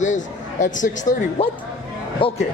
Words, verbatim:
is at six thirty. What? Okay.